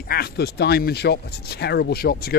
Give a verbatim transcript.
Athos diamond shop. That's a terrible shop to go